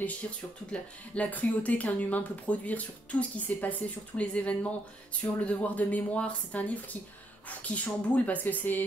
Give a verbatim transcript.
réfléchir sur toute la, la cruauté qu'un humain peut produire, sur tout ce qui s'est passé, sur tous les événements, sur le devoir de mémoire. C'est un livre qui, qui chamboule parce que c'est